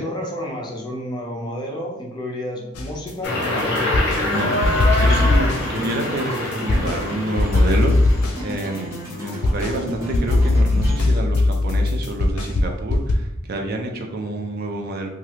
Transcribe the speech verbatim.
¿Qué reformas en un nuevo modelo incluirías música? Si tuviera que reformular un nuevo modelo, eh, me enfocaría bastante, creo que no sé si eran los japoneses o los de Singapur, que habían hecho como un nuevo modelo